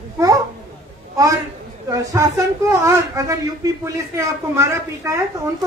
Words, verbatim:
को और शासन को, और अगर यूपी पुलिस ने आपको मारा पीटा है तो उनको